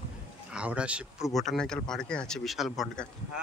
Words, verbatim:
Howrah Shibpur botanical পার্কে আছে বিশাল বট গাছ।